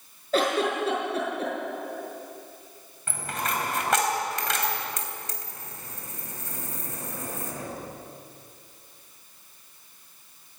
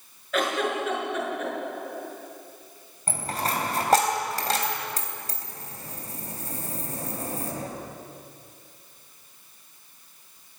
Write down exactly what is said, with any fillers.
(no speech)